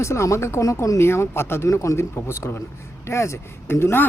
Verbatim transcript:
আসলে আমাকে কোনো কোনো মেয়ে আমাকে পাত্তা দেবে না, কোনো দিন প্রপোজ করবে না, ঠিক আছে? কিন্তু না,